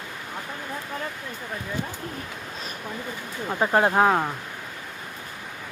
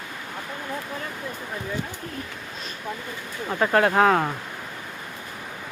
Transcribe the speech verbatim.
आता कळत हां